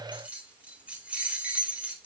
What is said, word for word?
(no speech)